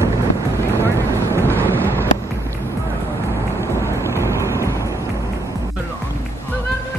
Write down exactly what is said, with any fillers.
(no speech)